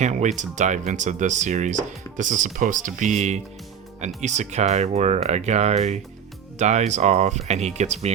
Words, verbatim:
can't wait to dive into this series. This is supposed to be an isekai where a guy dies off and he gets reincarnated